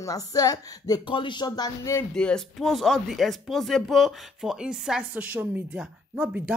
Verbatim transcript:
Myself, they call each other name, they expose all the exposable for inside social media. Not be that